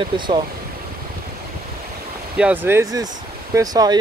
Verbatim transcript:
Pessoal, e às vezes o pessoal aí